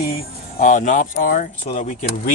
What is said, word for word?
uh, knobs are so that we can read